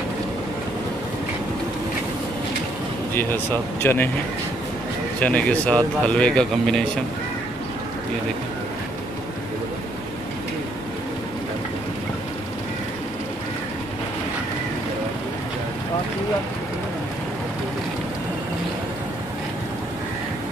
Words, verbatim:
ये है साथ चने हैं, चने के साथ हलवे का कॉम्बिनेशन। ये देखें,